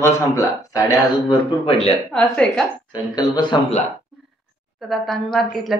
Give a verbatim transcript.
संपला. साड्या अजून भरपूर पडल्यात. असं आहे का? संकल्प संपला. तर आता आम्ही मार्केटला